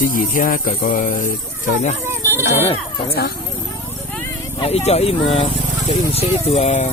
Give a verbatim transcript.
第二天嗰個做呢？做呢？做呢？啊，一腳一模，就一模寫一朵。